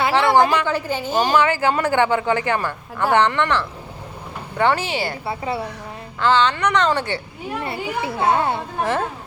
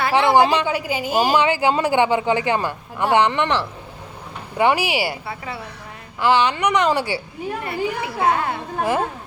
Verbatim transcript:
பாரு உங்க அம்மா கொலைக்கறியா நீ அம்மாவே கம்மனுக்குறா பாரு கொலைக்காம அது அண்ணனா பிரௌனி பாக்குறா அவன் அண்ணனா உனக்கு